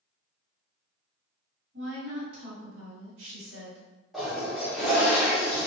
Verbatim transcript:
Why not talk about it? She said.